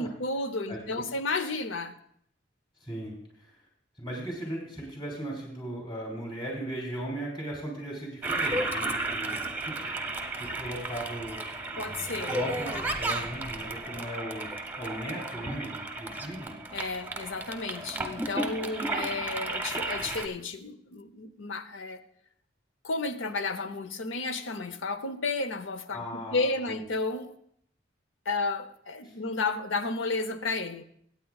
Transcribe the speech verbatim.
em tudo, Aí então ficou você imagina. Sim. Você imagina que se ele se ele tivesse nascido, hã, mulher em vez de homem, a criação teria sido diferente, né, e ter colocado Pode ser. coloca como é o é o neto, né, do filho. É, exatamente. Então, é é dife é diferente. M m ma eh, como ele trabalhava muito também, acho que a mãe ficava com pena, a avó ficava com Ah, pena, ok. então, hã, eh, não dava dava moleza pra ele.